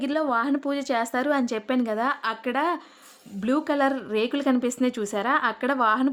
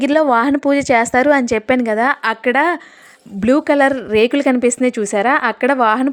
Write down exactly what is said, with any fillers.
గిరిలో వాహన పూజ చేస్తారు అని చెప్పాను కదా, అక్కడ బ్లూ కలర్ రేకులు కనిపిస్తున్నాయి చూసారా, అక్కడ వాహన